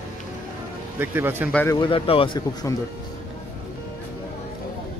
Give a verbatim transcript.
দেখতে পাচ্ছেন বাইরের ওয়েদারটাও আজকে খুব সুন্দর।